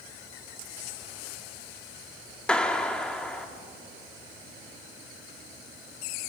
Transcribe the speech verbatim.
(no speech)